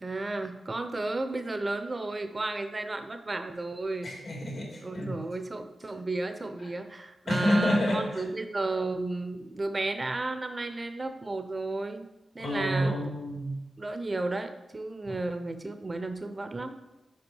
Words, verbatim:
À, con tớ bây giờ lớn rồi, qua cái giai đoạn vất vả rồi. Ôi dồi ôi, trộm trộm vía, trộm vía. À, con tớ bây giờ ừm, đứa bé đã năm nay lên lớp một rồi, nên Ồ, là cũng đỡ nhiều đấy, chứ ờ, ngày trước mấy năm trước vất lắm.